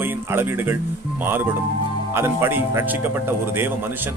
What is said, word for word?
அளவீடுகள் மாறுபடும். அதன்படி ரட்சிக்கப்பட்ட ஒரு தேவ மனுஷன்